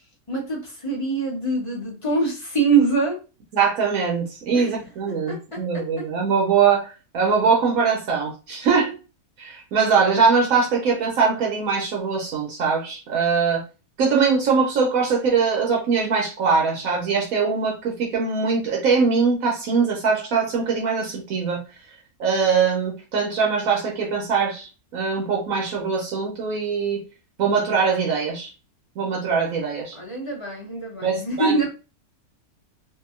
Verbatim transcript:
Uma tapeçaria de de de tons cinza. Exatamente, exatamente, sem dúvida. É uma boa é uma boa comparação. Mas olha, já me ajudaste aqui a pensar um bocadinho mais sobre o assunto, sabes? Ah, porque eu também sou uma pessoa que gosta de ter a- as opiniões mais claras, sabes? E esta é uma que fica muito, até a mim está cinza, sabes? Gostava de ser um bocadinho mais assertiva. Ah, portanto, já me ajudaste aqui a pensar ah, um pouco mais sobre o assunto e vou maturar as ideias. Vou maturar as ideias. Olha, ainda bem, ainda bem. Parece bem. Ainda